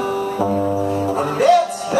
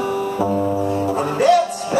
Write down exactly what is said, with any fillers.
It's